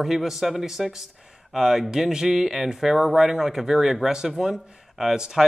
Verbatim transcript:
he was seventy-sixth. Uh, Genji and Pharah riding are like a very aggressive one. Uh, it's tied